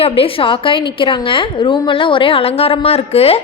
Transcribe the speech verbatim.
அப்படியே ஷாக் ஆகி நிற்கிறாங்க. ரூம் எல்லாம் ஒரே அலங்காரமாக இருக்குது.